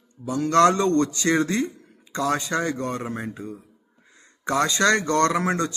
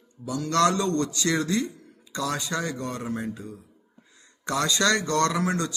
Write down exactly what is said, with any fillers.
బంగాల్లో వచ్చేది కాషాయ గవర్నమెంట్. కాషాయ గవర్నమెంట్